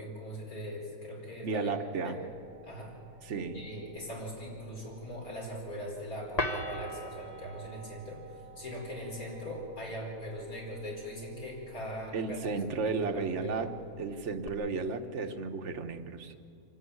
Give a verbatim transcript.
¿cómo se- eh, creo que es la Vía Vía Láctea. Láctea. Ajá. Sí. Eh, estamos incluso como a las afueras de la, como de la galaxia, o sea, no quedamos en el centro, sino que en el centro hay agujeros negros. De hecho, dicen que cada El galaxia centro de tiene un la Vía agujero negro. Láctea, el centro de la Vía Láctea es un agujero negro. Sí.